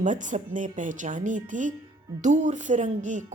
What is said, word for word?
मत सबने पहचानी थी दूर फिरंगी